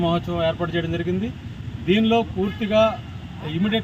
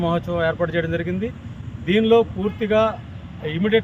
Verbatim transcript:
మహోత్సవం ఏర్పాటు చేయడం జరిగింది. దీనిలో పూర్తిగా ఇమీడియట్